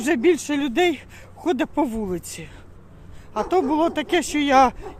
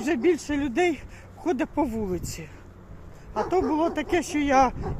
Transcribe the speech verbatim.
Вже більше людей ходить по вулиці. А то було таке, що я